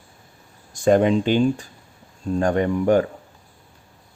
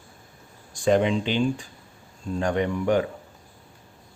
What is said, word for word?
seventeenth November